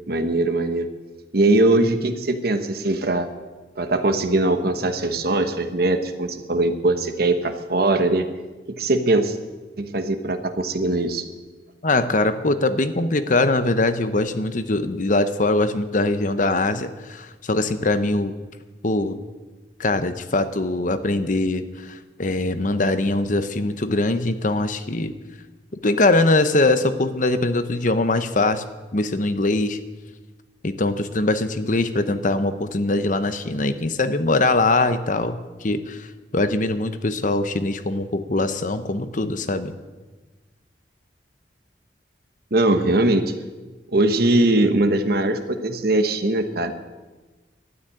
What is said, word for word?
Maneiro, maneiro. E aí hoje, o que que você pensa assim para para estar conseguindo alcançar seus sonhos, suas metas, como você falou aí, pô, você quer ir para fora, né? O que que você pensa que tem que fazer para estar conseguindo isso? Ah, cara, pô, tá bem complicado, na verdade. Eu gosto muito de, de lá de fora, eu gosto muito da região da Ásia. Só que assim, pra mim, o, pô, cara, de fato, aprender é, mandarim é um desafio muito grande. Então, acho que eu tô encarando essa, essa oportunidade de aprender outro idioma mais fácil. Comecei no inglês, então tô estudando bastante inglês para tentar uma oportunidade lá na China e quem sabe morar lá e tal. Porque eu admiro muito o pessoal chinês como população, como tudo, sabe? Não, realmente. Hoje, uma das maiores potências é a China, cara.